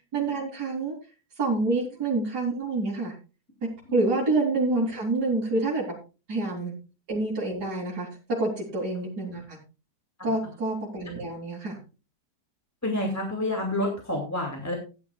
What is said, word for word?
นาน ๆ ครั้ง สอง วีก หนึ่ง ครั้ง อะไรอย่างเงี้ยค่ะ อ หรือว่าเดือนหนึ่ง นอนครั้งหนึ่ง คือถ้าเกิดแบบพยายามไอ้นี่ตัวเองได้นะคะ สะกดจิตตัวเองนิดหนึ่งอะค่ะ อะก็ ฮะ ก็ประมาณแนวเนี้ยค่ะ เป็นไงคะ พยายามลดของหวาน อะไร